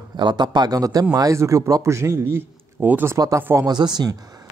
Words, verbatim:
ela está pagando até mais do que o próprio Genli, outras plataformas assim.